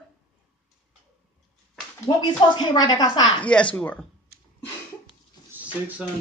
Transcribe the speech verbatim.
What we supposed to came right back outside? Yes, we were. six hundred.